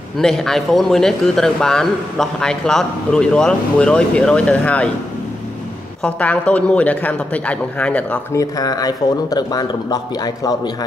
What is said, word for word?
nè iPhone mùi nè cứ từ bán đọc iCloud rủi rối mùi rối phía rối từ hai phó tàng tôi mùi đã khăn tập thích ảnh bằng hai nhật ngọc ni tha iPhone từ bán rụm đọc vì iCloud mùi hai